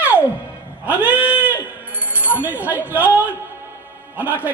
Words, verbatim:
আমি আমি সাইক্লোন আমাকে